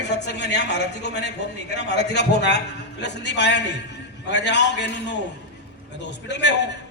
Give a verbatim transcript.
सत्संग में यहाँ महाराज जी को मैंने फोन नहीं करा, महाराज जी का फोन आया, बोले संदीप आया नहीं, मैं जाओ गे नुनू, मैं तो हॉस्पिटल में हूँ।